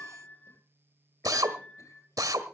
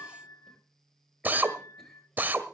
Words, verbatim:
(no speech)